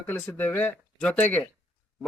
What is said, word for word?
ದಾಖಲಿಸಿದ್ದೇವೆ. ಜೊತೆಗೆ